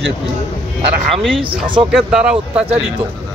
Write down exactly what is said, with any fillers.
BJP. আর আমি শাসকের দ্বারা অত্যাচারিত।